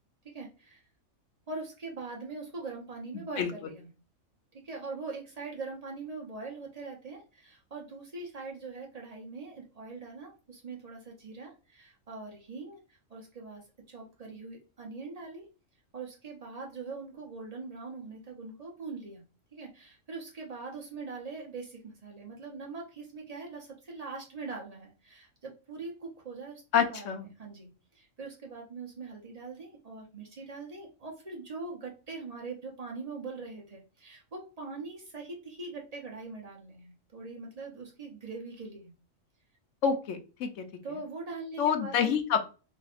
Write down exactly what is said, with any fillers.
ठीक है? और उसके बाद में उसको गर्म पानी में बॉयल कर बिल्कुल। लिया, ठीक है? और वो एक साइड गर्म पानी में बॉयल होते रहते हैं और दूसरी साइड जो है कढ़ाई में ऑयल डाला, उसमें थोड़ा-सा जीरा और हींग और उसके बाद चॉप करी हुई अनियन डाली और उसके बाद जो है उनको गोल्डन ब्राउन होने तक उनको भून लिया, ठीक है? फिर उसके बाद उसमें डाले बेसिक मसाले मतलब नमक इसमें क्या है ल सबसे लास्ट में डालना है, जब पूरी कुक हो जाए उसके बाद अच्छा। में। हाँ जी। फिर उसके बाद में उसमें हल्दी डाल दी और मिर्ची डाल दी और फिर जो गट्टे हमारे जो पानी में उबल रहे थे, वो पानी सहित ही गट्टे कढ़ाई में डालने हैं, थोड़ी मतलब उसकी ग्रेवी के लिए। ओके, ठीक है, ठीक तो है। वो डालने के तो बाद में दही कब